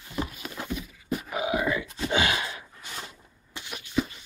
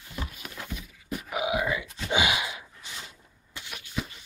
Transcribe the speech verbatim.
All right.